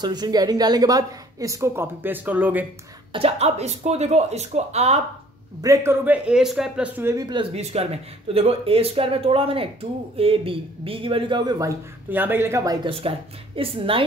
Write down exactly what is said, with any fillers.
Solution की heading डालने के बाद इसको कॉपी पेस्ट कर लोगे। अच्छा, अब इसको देखो, इसको आप ब्रेक करोगे ए square plus two A B plus B square में। तो देखो ए स्क्वायर में तोड़ा मैंने, टू ए बी, बी की वैल्यू क्या होगी वाई, तो यहाँ पे लिखा वाई का स्क्वायर। इस नाइन